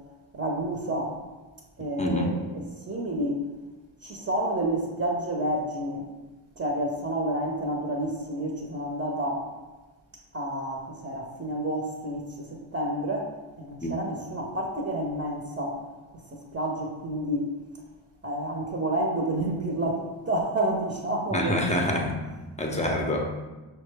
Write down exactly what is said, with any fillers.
Raguso e, mm-hmm. e simili, ci sono delle spiagge vergini, cioè che sono veramente naturalissime. Io ci sono andata a, cos'era, a fine agosto, inizio settembre e non c'era nessuno, a parte che era immensa questa spiaggia, quindi eh, anche volendo per riempirla tutta, diciamo. Eh certo.